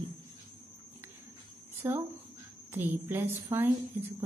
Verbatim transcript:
So three plus five is equal